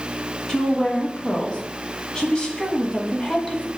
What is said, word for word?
Jewel-wearing pearls, she was strung with them from head to